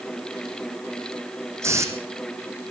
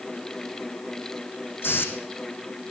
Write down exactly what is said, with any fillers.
(no speech)